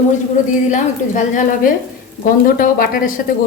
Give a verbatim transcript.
মরিচ গুঁড়ো দিয়ে দিলাম, একটু ঝাল ঝাল হবে, গন্ধটাও বাটারের সাথে